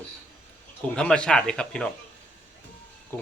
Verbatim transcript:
กุ้งธรรมชาติเลยครับพี่น้องกุ้ง